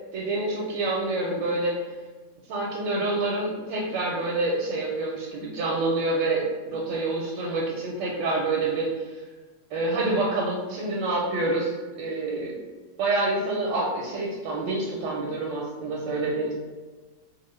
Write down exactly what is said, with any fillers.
Dediğini çok iyi anlıyorum. Böyle sanki nöronların tekrar böyle şey yapıyormuş gibi canlanıyor ve rotayı oluşturmak için tekrar böyle bir e, hadi bakalım şimdi ne yapıyoruz? E, bayağı insanı a- şey tutan, dinç tutan bir durum aslında söylediğin.